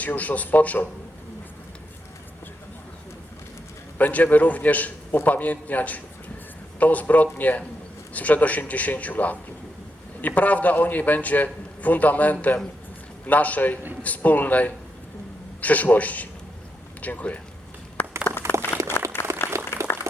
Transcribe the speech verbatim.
już rozpoczął. Będziemy również upamiętniać tą zbrodnię sprzed osiemdziesięciu lat. I prawda o niej będzie fundamentem naszej wspólnej przyszłości. Dziękuję.